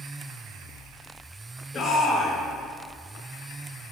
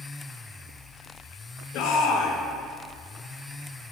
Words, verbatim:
Die!